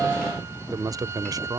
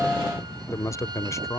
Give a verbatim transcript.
There must have been a strong